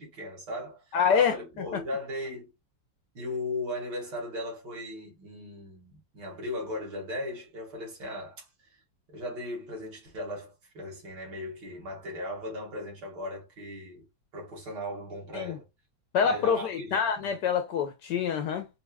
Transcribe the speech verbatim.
pequena, sabe? Ah, é? Falei, pô, já dei. E o aniversário dela foi em, em abril, agora dia dez. Eu falei assim, ah, eu já dei o presente dela, assim, né, meio que material, vou dar um presente agora que proporcionar algo bom pra ela. Sim. Pra ela Aí ela aproveitar, né? Pra ela curtir, aham.